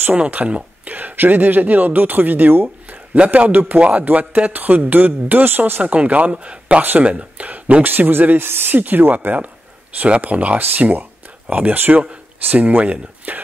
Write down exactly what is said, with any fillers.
son entraînement. Je l'ai déjà dit dans d'autres vidéos, la perte de poids doit être de deux cent cinquante grammes par semaine. Donc si vous avez six kilos à perdre, cela prendra six mois. Alors bien sûr, c'est une moyenne.